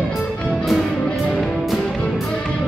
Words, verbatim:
(no speech)